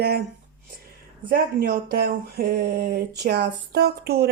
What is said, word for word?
Zagniotę ciasto, które